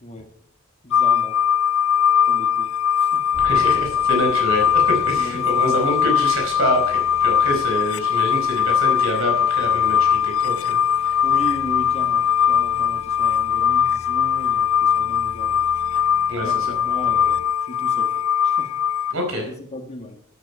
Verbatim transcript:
Ouais, bizarrement. Pour le coup. C'est naturel. Au moins, ça montre que tu cherches pas après. Puis après, j'imagine que c'est des personnes qui avaient à peu près la même maturité que toi. Oui, oui, oui, clairement. Clairement, clairement. T'es sur la même vision et t'es sur le même longueur d'onde. Ouais, c'est ça. Moi, euh, je suis tout seul. Ok. C'est pas plus mal.